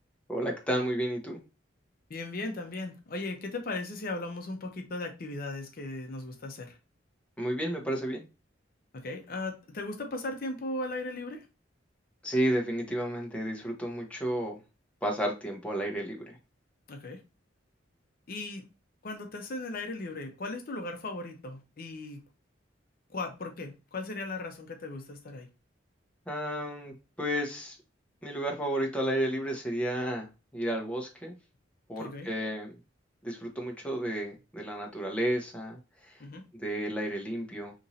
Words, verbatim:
Hola, ¿qué tal? Muy bien, ¿y tú? Bien, bien, también. Oye, ¿qué te parece si hablamos un poquito de actividades que nos gusta hacer? Muy bien, me parece bien. ¿Ok? Ah, ¿te gusta pasar tiempo al aire libre? Sí, definitivamente, disfruto mucho pasar tiempo al aire libre. Ok. Y cuando te haces el aire libre, ¿cuál es tu lugar favorito? ¿Y cuál, por qué? ¿Cuál sería la razón que te gusta estar ahí? Am, pues mi lugar favorito al aire libre sería ir al bosque, Ok. porque disfruto mucho de, de la naturaleza, Ujú. del aire limpio.